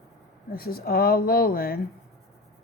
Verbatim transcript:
This is all lowland.